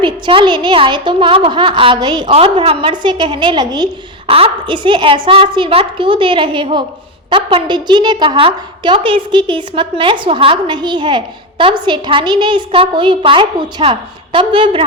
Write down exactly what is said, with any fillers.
भिक्षा लेने आए तो माँ वहाँ आ गई और ब्राह्मण से कहने लगी, आप इसे ऐसा आशीर्वाद क्यों दे रहे हो? तब पंडित जी ने कहा, क्योंकि इसकी किस्मत में सुहाग नहीं है। तब सेठानी ने इसका कोई उपाय पूछा। तब वे